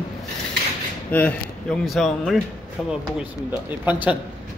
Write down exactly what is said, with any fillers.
네, 영상을 담아보고 있습니다. 이 반찬